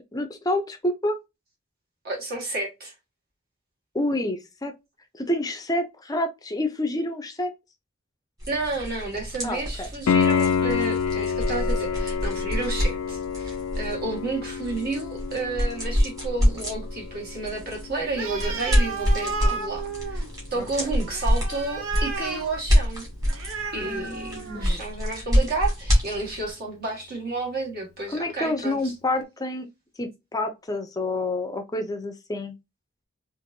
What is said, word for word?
No total, desculpa? Oh, são sete. Ui, sete. Tu tens sete ratos e fugiram os sete? Não, não, dessa ah, vez okay. fugiram. Uh, é isso que eu estava a dizer. Não, fugiram os sete. Uh, houve um que fugiu, uh, mas ficou logo tipo em cima da prateleira e eu agarrei e voltei a pôr lá. Só que houve um que saltou e caiu ao chão. E o chão já é mais complicado. Ele enfiou-se logo debaixo dos móveis e eu depois. Como é que eles pronto. não partem tipo patas ou, ou coisas assim?